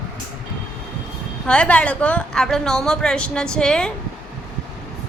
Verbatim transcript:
હવે બાળકો આપણો નવમો પ્રશ્ન છે,